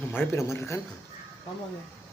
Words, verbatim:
மழை பெய்யுற மாதிரி இருக்கான்னு. ஆமாங்க.